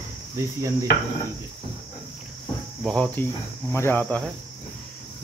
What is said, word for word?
देसी अंडे के, बहुत ही मज़ा आता है।